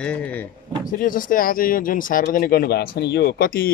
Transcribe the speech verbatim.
ए फेरि जस्तै आज यो जुन सार्वजनिक गर्नु भएको छ नि यो कति